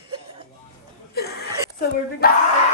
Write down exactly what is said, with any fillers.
So we're